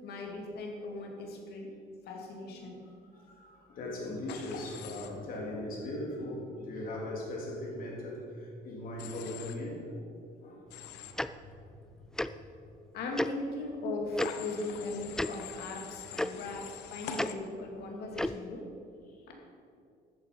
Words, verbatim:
My recent Roman history fascination. That's ambitious. Uh, Italian is beautiful. Do you have a specific method in mind for learning it? I'm thinking of using recipes of apps and perhaps finding a local conversation group.